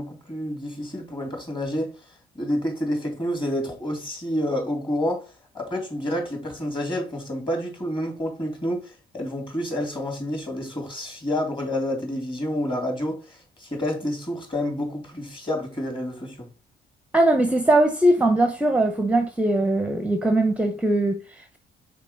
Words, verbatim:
beaucoup plus difficile pour une personne âgée de détecter des fake news et d'être aussi euh, au courant. Après, tu me diras que les personnes âgées, elles ne consomment pas du tout le même contenu que nous. Elles vont plus, elles, se renseigner sur des sources fiables, regarder la télévision ou la radio, qui restent des sources quand même beaucoup plus fiables que les réseaux sociaux. Ah non, mais c'est ça aussi. Enfin, bien sûr, il faut bien qu'il y ait, euh, il y ait quand même quelques...